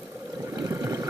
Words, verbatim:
(no speech)